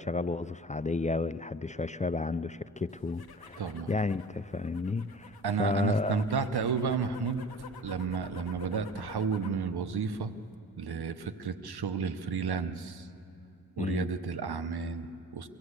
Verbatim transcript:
شغال وظيفة عادية لحد شوية شوية بقى عنده شركته. طبعا يعني انت فاهمني. انا انا استمتعت قوي بقى محمود لما لما بدأت احول من الوظيفة لفكرة الشغل الفريلانس وريادة الاعمال